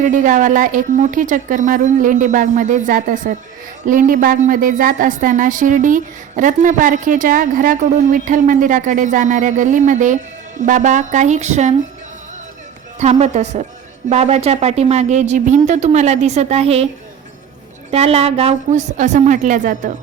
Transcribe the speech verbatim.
शिर्डी गावाला एक मोठी चक्कर मारून लेंडीबागमध्ये जात असत। लेंडीबागमध्ये जात असताना शिर्डी रत्नपारखेच्या घराकडून विठ्ठल मंदिराकडे जाणाऱ्या गल्लीमध्ये बाबा काही क्षण थांबत असत। बाबाच्या पाठीमागे जी भिंत तुम्हाला दिसत आहे त्याला गावकूस असं म्हटलं जातं।